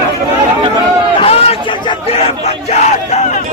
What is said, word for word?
panchayat